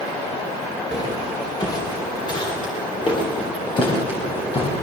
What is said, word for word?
(no speech)